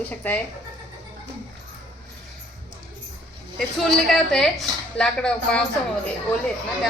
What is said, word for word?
शकताय ते चूलने काय होतंय लाकडं पावसामध्ये ओले आहेत ना